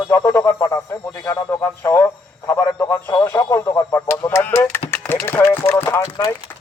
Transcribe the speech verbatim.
যত দোকানপাট আছে মুদিখানা দোকান সহ খাবারের দোকান সহ সকল দোকানপাট বন্ধ থাকবে। এ বিষয়ে কোনো ছাড় নাই।